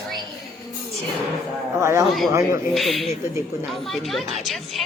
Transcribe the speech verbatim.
Akala ko kung ano yung intog nito, di ko naintindihan.